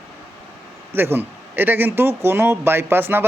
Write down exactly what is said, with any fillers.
দেখুন এটা কিন্তু কোনো বাইপাস না